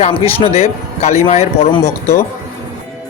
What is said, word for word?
রামকৃষ্ণদেব কালী মায়ের পরম ভক্ত।